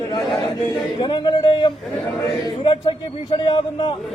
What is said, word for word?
ജനങ്ങളുടെയും സുരക്ഷയ്ക്ക് ഭീഷണിയാകുന്ന